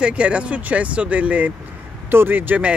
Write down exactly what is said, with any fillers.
che era successo delle Torri Gemelle.